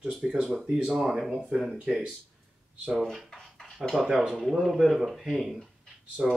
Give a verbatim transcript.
just because with these on, it won't fit in the case. So I thought that was a little bit of a pain. So